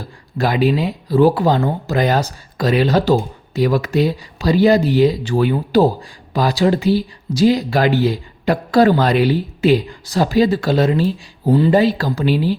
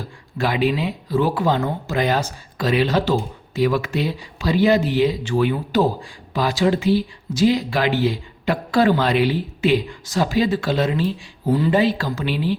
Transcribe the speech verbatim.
ગાડીને રોકવાનો પ્રયાસ કરેલ હતો. તે વખતે ફરિયાદીએ જોયું તો પાછળથી જે ગાડીએ ટક્કર મારેલી તે સફેદ કલરની હુન્ડાઈ કંપનીની